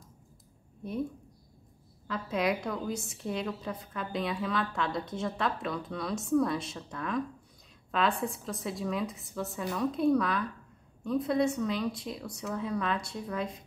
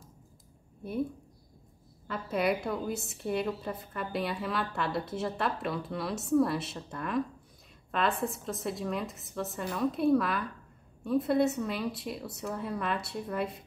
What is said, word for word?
E aperta o isqueiro para ficar bem arrematado. Aqui já tá pronto, não desmancha, tá? Faça esse procedimento que se você não queimar, infelizmente o seu arremate vai ficar